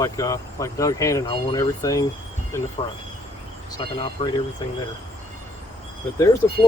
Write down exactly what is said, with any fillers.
Like uh, like Doug Hannon, I want everything in the front, so I can operate everything there. But there's the floor.